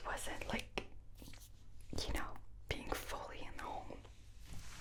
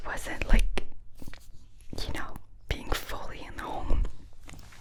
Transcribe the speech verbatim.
wasn't like, you know, being fully in the home.